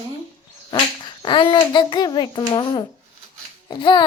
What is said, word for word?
అన్న దగ్గర పెట్టు మొహం